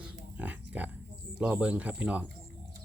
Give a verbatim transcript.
อ่ะกะรอเบิ่งครับพี่น้อง